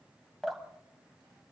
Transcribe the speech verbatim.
(no speech)